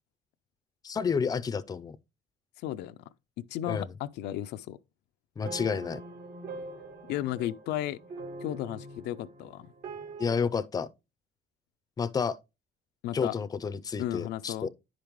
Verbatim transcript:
春より秋だと思そうだよな。一う。うん。番秋が良さそう。間違いない。いや、でもなんかいっぱい京都の話聞いてよかったわ。いや、よかった。また、京都のまた、ことについうん、て、話そう。ちょっと